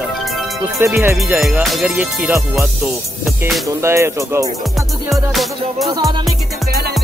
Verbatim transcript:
उससे भी हैवी जाएगा अगर ये खीरा हुआ तो, जबकि धुंधा है चौका होगा।